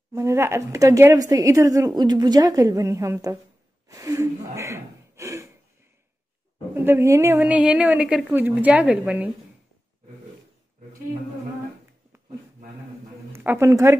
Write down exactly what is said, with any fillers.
मैंने रात का ग्यारह बजे तक इधर उधर बुझा कर बनी हम तब मतलब हेने होने हेने होने करके उज बुझा कर बनी अपन घर